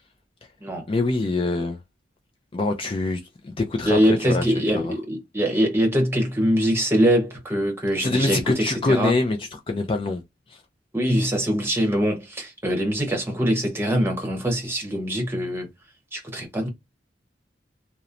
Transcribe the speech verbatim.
Non. Mais oui, euh, bon, tu Il y t'écouteras a, il y a après, tu peut-être vas, qu'il tu, y tu a, vas voir. il y a, il y a peut-être quelques musiques célèbres que, que j'ai C'est des déjà musiques que écoutées, tu connais, et cetera. mais tu ne reconnais pas le nom. Oui, ça c'est obligé, mais bon, euh, les musiques elles sont cool, et cetera. Mais encore une fois, c'est le style de musique que j'écouterai pas.